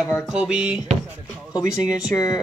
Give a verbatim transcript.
have our Kobe, Kobe signature.